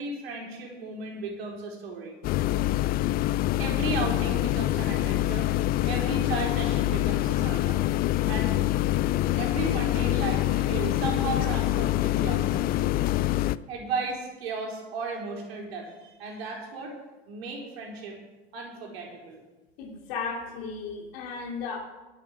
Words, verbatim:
Every friendship moment becomes a story. Every outing becomes an adventure. Every chai session becomes a saga. And every Monday life will somehow transforms into laughter, advice, chaos, or emotional depth. And that's what makes friendship unforgettable. Exactly. And uh,